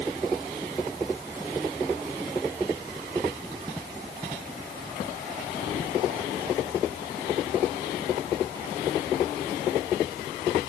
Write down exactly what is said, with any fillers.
(no speech)